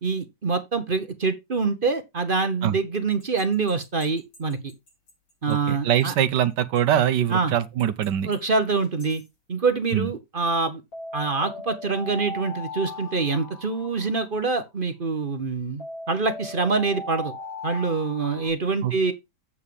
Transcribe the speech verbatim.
ఈ మొత్తం ప్ర చెట్టు ఉంటే ఆ దాని ఆ! దగ్గర నుంచి అన్నీ వస్తాయి మనకి. ఓకే. ఆహ్, లైఫ్ అ సైకిల్ అంతా కూడా ఈ ఆ! వృక్షాలతో ముడిపడింది. వృక్షాలతో ఉంటుంది. ఇంకోటి మీరు హ్మ్. ఆహ్, ఆ ఆకుపచ్చ రంగు అనేటువంటిది చూస్తుంటే ఎంత చూసినా కూడా మీకు హ్మ్, కళ్ళకి శ్రమ అనేది పడదు. కళ్ళు ఎటువంటి ఓకే.